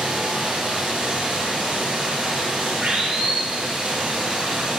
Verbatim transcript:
(no speech)